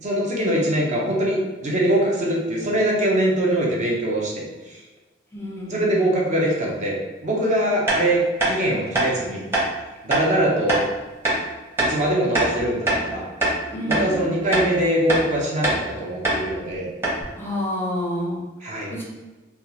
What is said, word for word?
その次のいちねんかん、ほんとに受験に合格するっていう、それだけを念頭に置いて勉強をして、それで合格ができたので、僕があれ、期限を決めずに、だらだらといつまでも伸ばせるんだったら、僕はそのにかいめで合格はしなかったと思っているので、ああ。はい。